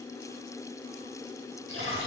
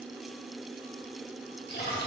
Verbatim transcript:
(no speech)